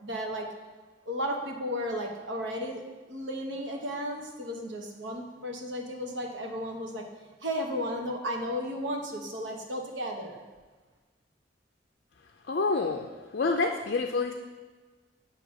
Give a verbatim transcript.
that like a lot of people were like already leaning against. It wasn't just one person's idea. It was like everyone was like, "Hey, everyone, I know, I know you want to, so let's go together." Oh, well, that's beautiful.